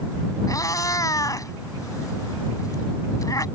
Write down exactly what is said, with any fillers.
(no speech)